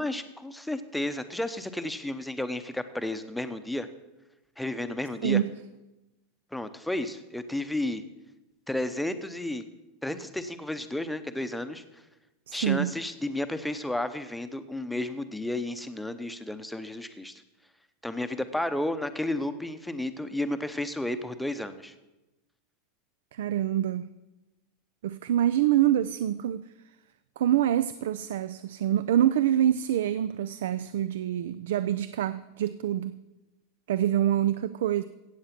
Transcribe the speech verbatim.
Mas com certeza. Tu já assiste aqueles filmes em que alguém fica preso no mesmo dia? Revivendo no mesmo Sim. dia? Pronto, foi isso. Eu tive trezentos e sessenta e cinco vezes dois, né? Que é dois anos. Sim. Chances de me aperfeiçoar vivendo um mesmo dia e ensinando e estudando o Senhor Jesus Cristo. Então, minha vida parou naquele loop infinito e eu me aperfeiçoei por dois anos. Caramba. Eu fico imaginando, assim, como, como é esse processo. Assim. Eu, eu nunca vivenciei um processo de, de abdicar de tudo para viver uma única coisa.